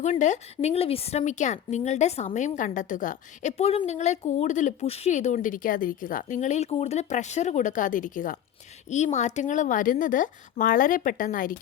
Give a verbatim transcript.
അതുകൊണ്ട് നിങ്ങൾ വിശ്രമിക്കാൻ നിങ്ങളുടെ സമയം കണ്ടെത്തുക. എപ്പോഴും നിങ്ങളെ കൂടുതൽ പുഷ് ചെയ്തുകൊണ്ടിരിക്കാതിരിക്കുക, നിങ്ങളിൽ കൂടുതൽ പ്രഷർ കൊടുക്കാതിരിക്കുക. ഈ മാറ്റങ്ങൾ വരുന്നത് വളരെ പെട്ടെന്നായിരിക്കും.